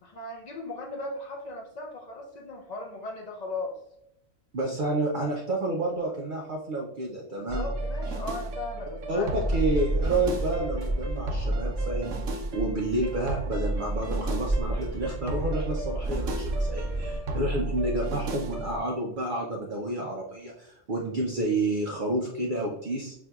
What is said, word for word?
احنا هنجيب المغني بقى في الحفله نفسها، فخلاص سيبنا من حوار المغني ده خلاص. بس هن... هنحتفلوا برضه اكنها حفله وكده، تمام؟ ماشي. اه انا فاهمك. بقول لك ايه، ايه رايك بقى لو نجمع الشباب، فاهم؟ وبالليل بقى بدل ما بعد ما خلصنا رحله اليخت نروح الرحله الصباحيه في الشيخ سعيد، نروح نجمعهم ونقعدهم بقى قعده بدويه عربيه، ونجيب زي خروف كده او تيس